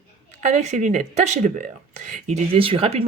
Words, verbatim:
Avec ses lunettes tachées de beurre, il les essuie rapidement